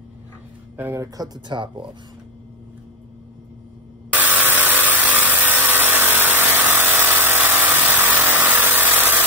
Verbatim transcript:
And I'm going to cut the top off.